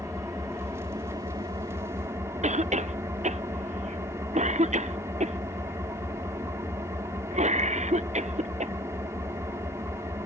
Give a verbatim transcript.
(no speech)